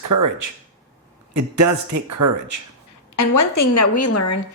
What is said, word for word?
courage. It does take courage. And one thing that we learned